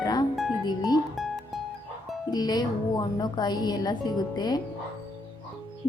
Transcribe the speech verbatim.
ಇದ್ದೀವಿ. ಇಲ್ಲೇ ಹೂವು ಹಣ್ಣು ಕಾಯಿ ಎಲ್ಲ ಸಿಗುತ್ತೆ.